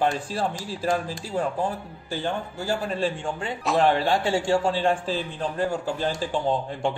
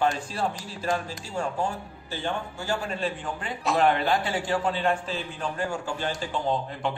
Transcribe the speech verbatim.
parecido a mí literalmente. Y bueno, ¿cómo te llamas? Voy a ponerle mi nombre. Y bueno, la verdad es que le quiero poner a este mi nombre porque obviamente como en Pokémon